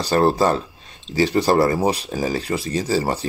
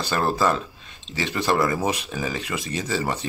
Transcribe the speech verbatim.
sacerdotal. Y después hablaremos en la lección siguiente del matrimonio.